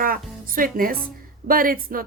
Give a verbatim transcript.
sweetness, but it's not